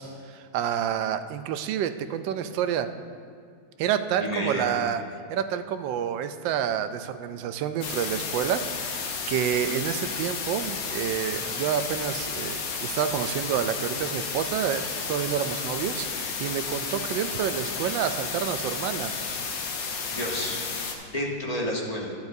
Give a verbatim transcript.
a, inclusive te cuento una historia. Era tal como Dime. la, era tal como esta desorganización dentro de la escuela que en ese tiempo eh, yo apenas eh, estaba conociendo a la que ahorita es mi esposa, eh, todavía no éramos novios, y me contó que dentro de la escuela asaltaron a su hermana. Dios, dentro de la escuela.